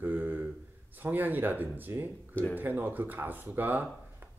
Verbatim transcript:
그 성향이라든지 그 네. 테너 그 가수가